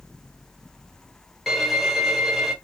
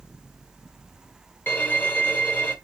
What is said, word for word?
(no speech)